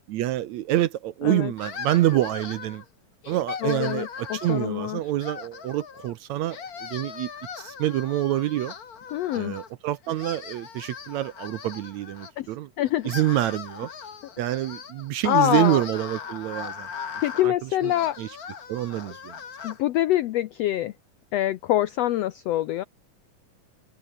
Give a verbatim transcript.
Ya, evet, o Evet. oyum ben. Ben de bu ailedenim ama yani Aynen, o açılmıyor bazen. sorunlu. O yüzden orada korsana beni i itme durumu olabiliyor. Eee, Hımm. o taraftan da, eee, teşekkürler Avrupa Birliği demek istiyorum. İzin vermiyor. Yani bir şey A! izleyemiyorum adamakıllı bazen. İşte Peki arkadaşımın mesela H-B O'su var, ondan izliyorum mesela. bu devirdeki, eee, korsan nasıl oluyor?